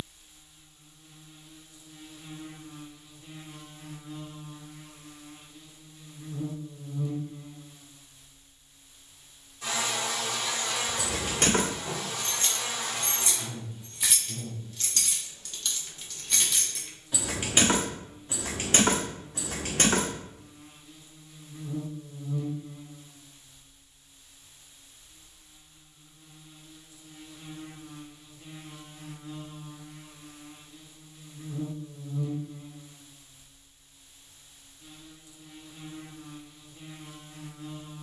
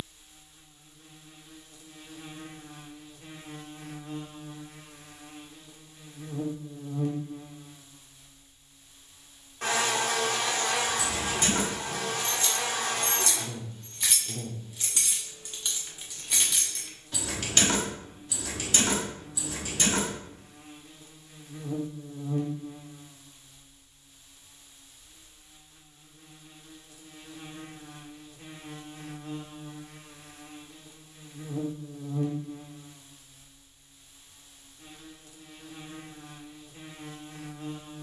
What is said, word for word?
(no speech)